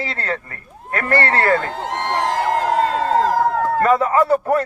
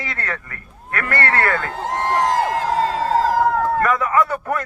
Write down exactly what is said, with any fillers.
Immediately. Immediately. Now the other point